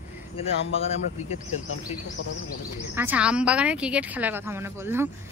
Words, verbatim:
এখানে আমবাগানে আমরা ক্রিকেট খেলতাম, সেই সব কথা মনে পড়ে। আচ্ছা, আমবাগানের ক্রিকেট খেলার কথা মনে পড়লো।